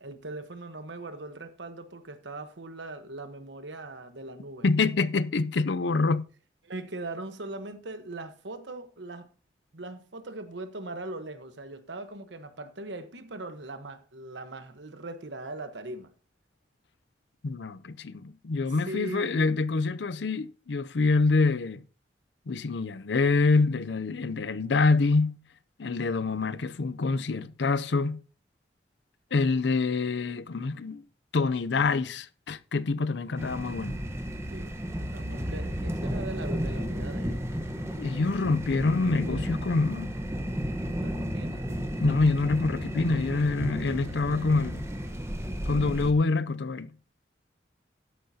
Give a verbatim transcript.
el teléfono no me guardó el respaldo porque estaba full la, la memoria de la nube. Te lo borró. Me quedaron solamente las fotos, las, las fotos que pude tomar a lo lejos. O sea, yo estaba como que en la parte V I P, pero la más, la más retirada de la tarima. No, qué chimbo. Yo me fui, fue, Sí, de, de conciertos así, yo fui el de Wisin y Yandel, el de, el de El Daddy, el de Don Omar, que fue un conciertazo, el de, ¿cómo es que? Tony Dice, qué tipo también cantaba muy bueno. sí. Chamo, ¿qué, qué será de la, de la vida de ellos? Ellos rompieron negocios con, Con Argentina. no, yo no era con Rocky Pina, ella era- él estaba con, el- con W R Records,